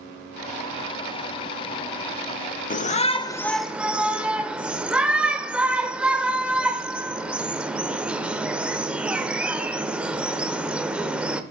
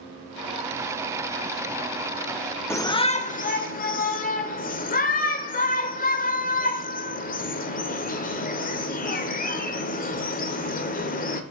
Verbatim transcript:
(no speech)